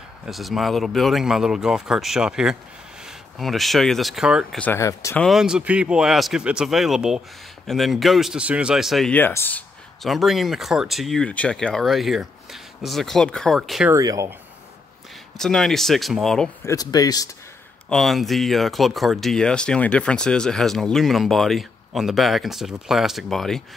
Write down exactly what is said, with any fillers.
This is my little building, my little golf cart shop here. I want to show you this cart because I have tons of people ask if it's available and then ghost as soon as I say yes. So I'm bringing the cart to you to check out right here. This is a Club Car Carryall. It's a ninety-six model. It's based on the uh, Club Car D S. The only difference is it has an aluminum body on the back instead of a plastic body.